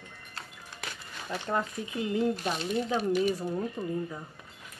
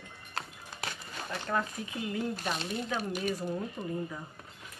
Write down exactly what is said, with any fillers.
Para que ela fique linda, linda mesmo, muito linda.